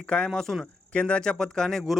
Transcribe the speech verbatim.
कायम असून केंद्राच्या पथकाने गुरु